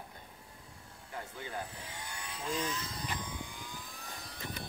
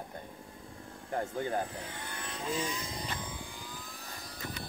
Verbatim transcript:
Guys, look at that thing. Jeez.